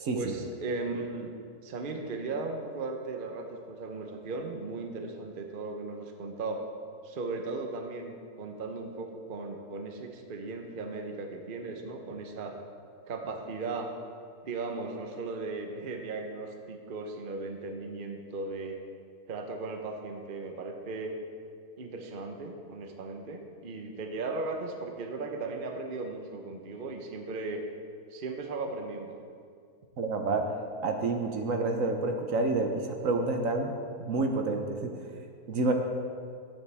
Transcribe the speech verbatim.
Sí, Pues, sí. em, Samir, quería un poco darte las gracias por esa conversación, muy interesante todo lo que nos has contado, sobre todo también contando un poco con, con esa experiencia médica que tienes, ¿no? Con esa capacidad, digamos, no solo de, de diagnóstico, sino de entendimiento, de trato con el paciente. Me parece impresionante, honestamente. Y te quería dar las gracias porque es verdad que también he aprendido mucho contigo y siempre, siempre salgo aprendiendo. Bueno, papá, a ti muchísimas gracias también por escuchar y, de- y esas preguntas están muy potentes. Muchísimas